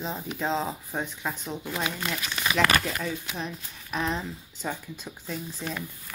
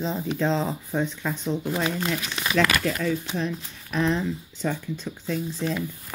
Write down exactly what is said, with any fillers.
la-di-da, first class all the way in it. Left it open um, so I can tuck things in.